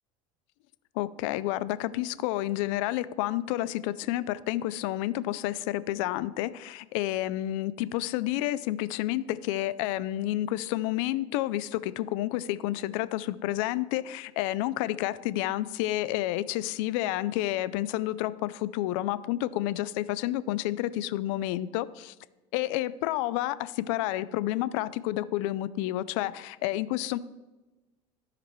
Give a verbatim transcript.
Okay, guarda, capisco in generale quanto la situazione per te in questo momento possa essere pesante. Ehm, ti posso dire semplicemente che, ehm, in questo momento, visto che tu comunque sei concentrata sul presente, ehm, non caricarti di ansie, ehm, eccessive anche pensando troppo al futuro, ma appunto come già stai facendo concentrati sul momento e e prova a separare il problema pratico da quello emotivo. Cioè, ehm, in questo